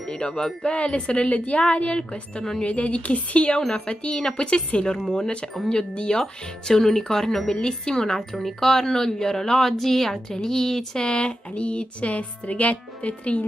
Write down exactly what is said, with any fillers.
No, vabbè, le sorelle di Ariel, questo non ne ho idea di chi sia, una fatina. Poi c'è Sailor Moon, cioè, oh mio Dio, c'è un unicorno bellissimo, un altro unicorno, gli orologi, altre Alice, Alice, streghette, Trilli.